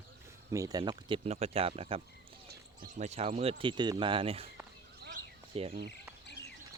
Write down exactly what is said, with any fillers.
มีแต่นกกระจิบนกกระจาบนะครับเมื่อเช้ามืดที่ตื่นมาเนี่ยเสียง